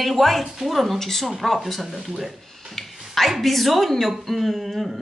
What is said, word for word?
Nel white puro non ci sono proprio saldature, hai bisogno mh,